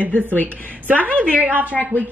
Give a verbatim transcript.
this week. So I had a very off track week